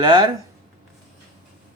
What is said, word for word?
Ler